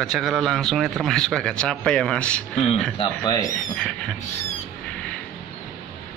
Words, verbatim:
Baca kalau langsung ini termasuk agak capek ya mas. Hmm, capek.